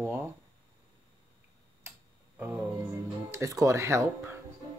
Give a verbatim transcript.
Um, it's called Help.